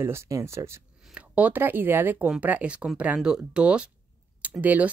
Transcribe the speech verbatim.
de los inserts. Otra idea de compra es comprando dos de los